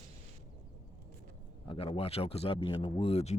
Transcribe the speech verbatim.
I gotta watch out because I be in the woods. You